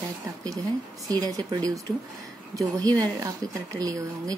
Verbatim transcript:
आपके जो है सीड ऐसे प्रोड्यूस्ड हो, जो वही आपके कैरेक्टर लिए हुए होंगे